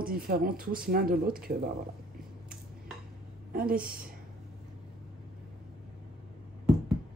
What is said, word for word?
différents tous l'un de l'autre que bah voilà. Allez.